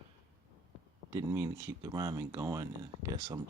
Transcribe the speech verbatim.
Didn't mean to keep the rhyming going. I guess I'm